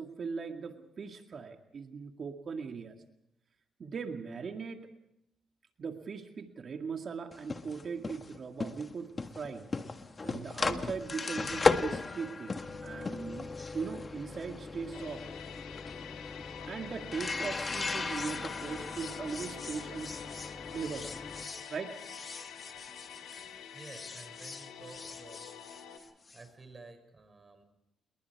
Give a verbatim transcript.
feel like the fish fry in Konkan areas. They marinate the fish with red masala and coated it rava before frying. The outside becomes a crispy thing and you know inside stays soft. And the taste of seafood near the coast is always fresh and flavorful, right? Yes, and when you talk about, I feel like um,